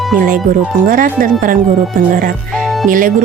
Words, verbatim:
nilai guru penggerak dan peran guru penggerak. Nilai guru